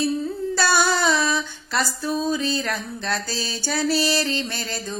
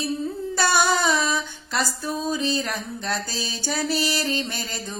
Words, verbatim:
ಇಂದ ಕಸ್ತೂರಿ ರಂಗ ತೇಜನೇರಿ ಮೆರೆದು